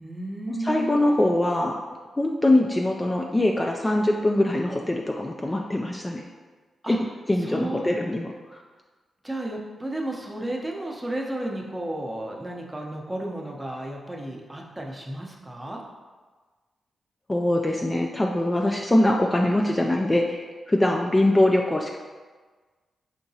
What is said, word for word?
もう最後の方は、ほんとに地元の家からさんじゅっぷんぐらいのホテルとかも泊まってましたね。あ、近所のホテルにも。そう。じゃあ、やっぱでもそれでもそれぞれにこう、何か残るものがやっぱりあったりしますか？そうですね、多分私そんなお金持ちじゃないんで、普段貧乏旅行し